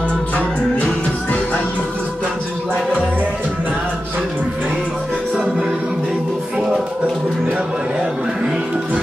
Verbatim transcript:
I used to stunt just like I had not to the face. Some of them they were fucked up and never had a beat.